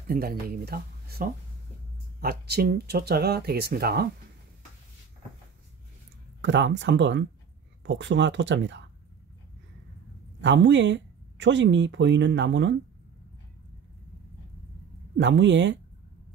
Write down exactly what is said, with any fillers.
된다는 얘기입니다. 그래서 마침 조자가 되겠습니다. 그 다음 삼 번 복숭아 도자입니다. 나무에 조짐이 보이는 나무는 나무에